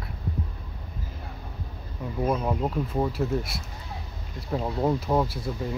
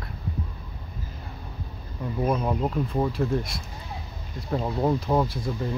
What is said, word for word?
And boy, am I looking forward to this. It's been a long time since I've been